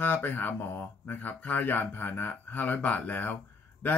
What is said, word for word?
ค่าไปหาหมอนะครับค่ายานพาหนะห้าร้อยบาทแล้วได้